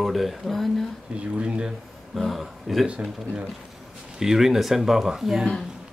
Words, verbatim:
there. No, no. Urine there. Ah, is it? Yeah. Urine the sand bath? Ah? Yeah. Mm.